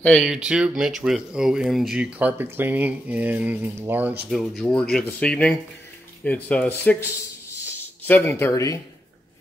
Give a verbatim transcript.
Hey YouTube, Mitch with O M G Carpet Cleaning in Lawrenceville, Georgia this evening. It's uh, six, seven thirty